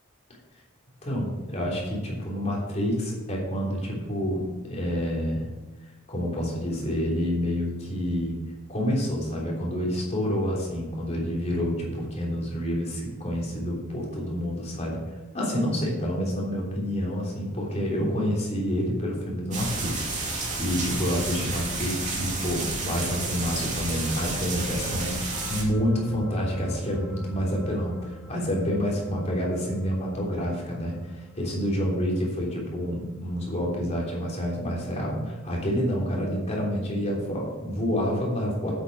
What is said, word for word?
Então, eu acho que, tipo, no Matrix é quando, tipo, é, como eu posso dizer, ele meio que começou, sabe? É quando ele estourou, assim, quando ele virou, tipo, Keanu Reeves, conhecido por todo mundo, sabe? Assim, não sei, pelo menos na minha opinião, assim, porque eu conheci ele pelo filme do Matrix. E, tipo, eu assisti Matrix e, pô, vai assim, massa também, mas tem uma questão muito fantástica, acho que é muito mais apelão. Mas é bem mais uma pegada cinematográfica, né? Esse do John Wick foi tipo um- uns golpes de arte marciais mais real. Aquele não, o cara literalmente ia vo- voava na voa-